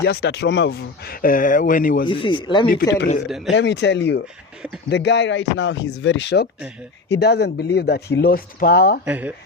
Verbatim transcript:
just a trauma of uh, when he was you see, let me tell president. You, let me tell you, the guy right now, he's very shocked. Uh-huh. He doesn't believe that he lost power. Uh-huh.